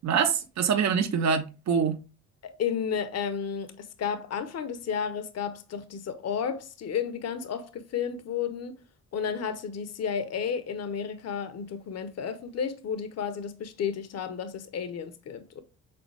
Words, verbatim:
Was? Das habe ich aber nicht gehört. Wo? In, ähm, es gab Anfang des Jahres gab es doch diese Orbs, die irgendwie ganz oft gefilmt wurden. Und dann hatte die C I A in Amerika ein Dokument veröffentlicht, wo die quasi das bestätigt haben, dass es Aliens gibt.